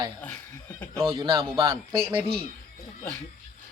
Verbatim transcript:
รออยู่หน้าหมู่บ้านเป๊ะไหมพี่